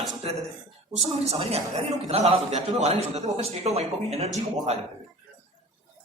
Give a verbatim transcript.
सुनते रहते थे। उस समय मुझे समझ नहीं आता यार ये लोग कितना गाना सुनते हैं। एक्चुअली में गाना नहीं सुनते थे, वो अपने स्टेट ऑफ माइंड को भी, एनर्जी को बहुत हाई रखते थे।